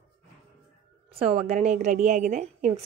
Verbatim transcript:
So ಒಗ್ಗರಣೆ ಈಗ ರೆಡಿಯಾಗಿದೆ. ಇವಾಗ